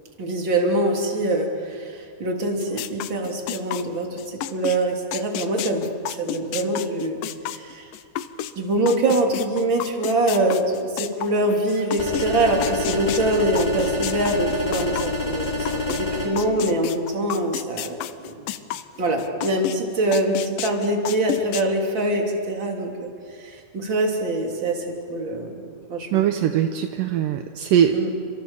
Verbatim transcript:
Visuellement aussi, euh, l'automne c'est hyper inspirant de voir toutes ces couleurs, et cetera. Enfin, moi ça me, ça me donne vraiment du, du baume au cœur, entre guillemets, tu vois, euh, ces couleurs vives, et cetera. Alors que c'est l'automne et on passe l'hiver, donc tu vois, c'est un peu déprimant, mais en même temps, ça, voilà, il y a une petite, euh, une petite part d'été à travers les feuilles, et cetera. Donc, euh, donc c'est vrai, c'est, c'est assez cool, euh, franchement. Bah oui, ça doit être super. Euh, c'est... Mm.